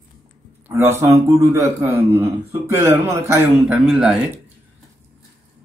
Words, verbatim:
रसँग कुडु र सुकेलाहरुमा खायो भने मिल्ला है